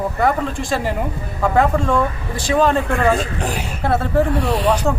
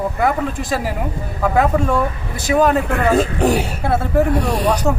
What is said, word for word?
పేపర్లో చూశాను నేను. ఆ పేపర్లో ఇది శివ అనే పేరు రాసింది, కానీ అతని పేరు మీరు వాస్తవం